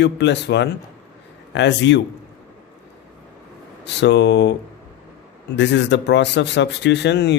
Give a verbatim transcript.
u plus one as u. So this is the process of substitution.